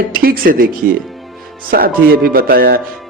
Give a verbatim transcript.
ठीक से देखिए। साथ ही ये भी बताया